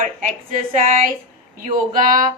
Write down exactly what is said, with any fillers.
exercise, yoga,